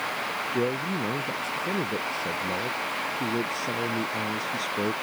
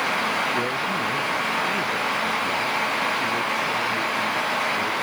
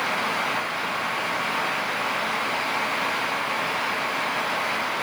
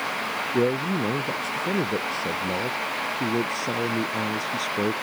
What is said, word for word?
Well, you know, that's one of it, said Mark, who wrote Psalm eight and spoke